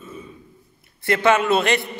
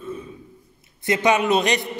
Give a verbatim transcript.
c'est par le respect